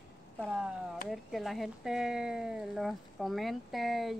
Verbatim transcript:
para ver que la gente los comente